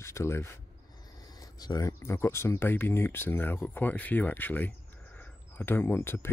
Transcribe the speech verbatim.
to live. So I've got some baby newts in there. I've got quite a few actually. I don't want to pick